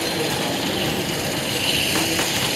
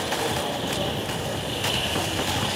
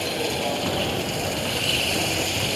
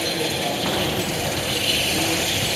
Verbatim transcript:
(no speech)